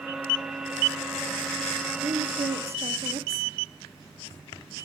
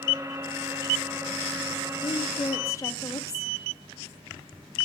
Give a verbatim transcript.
Thank you, Strike Bullets.